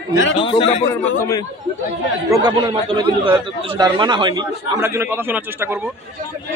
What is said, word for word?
প্রজ্ঞাপনের মাধ্যমে প্রজ্ঞাপনের মাধ্যমে কিন্তু সেটা আর মানা হয়নি। আমরা একজনের কথা শোনার চেষ্টা করব।